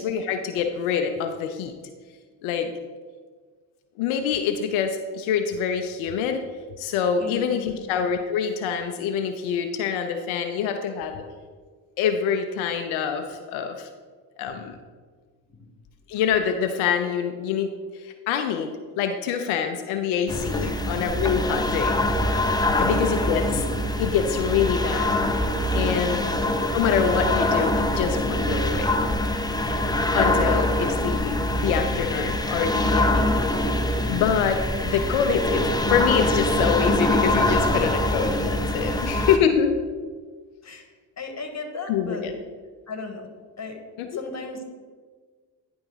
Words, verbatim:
it's really hard to get rid of the heat. Like, maybe it's because here it's very humid. So even if you shower three times, even if you turn on the fan, you have to have every kind of of um, you know the, the fan you you need. I need like two fans and the A C on a really hot day uh, because it gets it gets really bad, and no matter what you do, it just won't go away until it's the the afternoon or the evening. But the cold, it's, it's for me, it's just so easy because you just put on a coat and that's it. I, I get that, but Yeah. I don't know. I sometimes